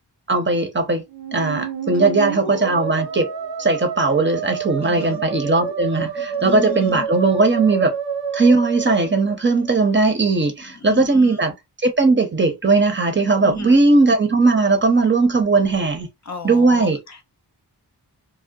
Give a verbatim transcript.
เอาไป เอาไป อ่า คุณญาติ ๆ เขาก็จะเอามาเก็บใส่กระเป๋า หรือใส่ถุงอะไรกันไปอีกรอบหนึ่งอะ แล้วก็จะเป็นบาทโล่ง ๆ ก็ยังมีแบบทยอยใส่กันมาเพิ่มเติมได้อีก แล้วก็จะมีแบบที่เป็นเด็ก ๆ ด้วยนะคะ ที่เขาแอบือฮึ วิ่งกันเข้ามา แล้วก็มาร่วมขบวนแห่อ๋อ ด้วย